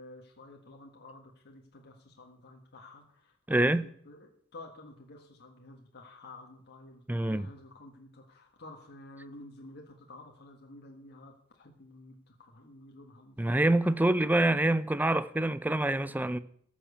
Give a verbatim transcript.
شويه طالما انت قررت تبتدي تتجسس على الموبايل بتاعها، ايه تقعد تعمل تجسس على الجهاز بتاعها، على الموبايل، امم جهاز الكمبيوتر، تعرف من زميلتها تتعرف على زميله ليها تحب تكرهني لونها ما هي المفضل. ممكن تقول لي بقى، يعني هي ممكن اعرف كده من كلامها، هي مثلا